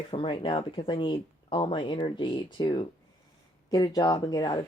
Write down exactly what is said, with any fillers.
from right now because I need all my energy to get a job and get out of